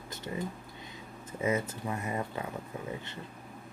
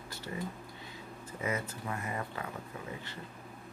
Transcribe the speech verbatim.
today to add to my half dollar collection.